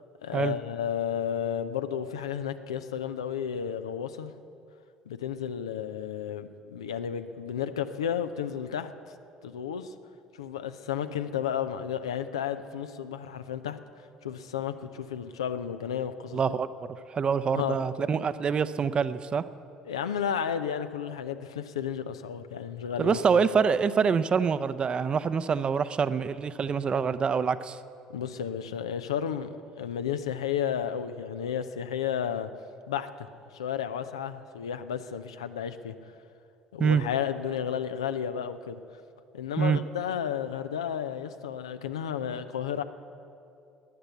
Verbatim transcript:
حلو. آه برضو في حاجات هناك يا اسطى جامده قوي، غواصه بتنزل، آه يعني ب- بنركب فيها وبتنزل تحت تغوص، تشوف بقى السمك انت بقى مع- يعني انت قاعد في نص البحر حرفيا تحت، تشوف السمك وتشوف الشعب المرجانيه والقصص دي. الله اكبر، حلو قوي الحوار ده. اه هتلاقيه هتلاقيه يا اسطى مكلف صح؟ يا عم لا عادي يعني، كل الحاجات دي في نفس رينج الاسعار يعني، مش طب غاليه. بس هو ايه الفرق ايه الفرق بين شرم والغردقه؟ يعني الواحد مثلا لو راح شرم ايه اللي يخليه مثلا يروح الغردقه او العكس؟ بص يا باشا، يا شرم مدينة سياحية أوي يعني، هي سياحية بحتة، شوارع واسعة سياح بس مفيش حد عايش فيها، امم. والحياة الدنيا غالية غالية بقى وكده. إنما امم. الغردقة، الغردقة يا اسطى كأنها القاهرة.